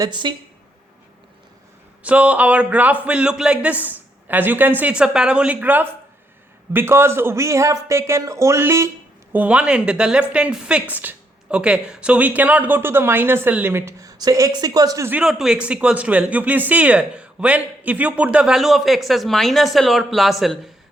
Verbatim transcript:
Let's see. So our graph will look like this. As you can see, it's a parabolic graph because we have taken only one end, the left end fixed. Okay, so we cannot go to the minus L limit. So x equals to zero to x equals to L. You please see here, when if you put the value of x as minus L or plus L,